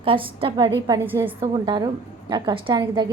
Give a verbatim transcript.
కష్టపడి పని చేస్తూ ఉంటారు. ఆ కష్టానికి తగ్గ